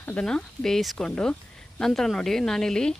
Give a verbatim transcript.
ಅದನ್ನು ಬೇಯಿಸ್ಕೊಂಡು ನಂತರ ನೋಡಿ ನಾನಿಲ್ಲಿ